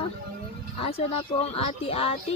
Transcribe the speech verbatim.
Asa na po ang ati-ati?